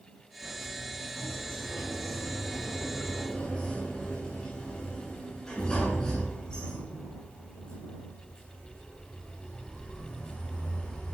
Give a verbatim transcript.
(no speech)